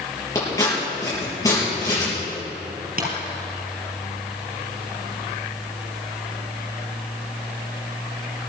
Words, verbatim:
(no speech)